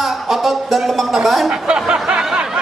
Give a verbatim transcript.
Otot dan lemak tambahan?